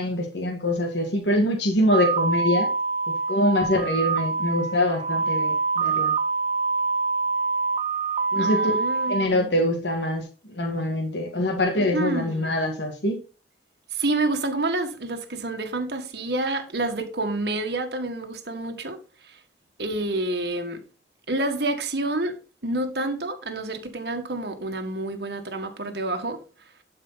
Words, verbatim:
investigan cosas y así, pero es muchísimo de comedia. Uf, cómo me hace reír, me, me gustaba bastante verla. No sé tú qué Ah. género te gusta más normalmente, o sea, aparte de esas Hmm. animadas así. Sí, me gustan como las, las que son de fantasía, las de comedia también me gustan mucho. Eh, las de acción no tanto, a no ser que tengan como una muy buena trama por debajo.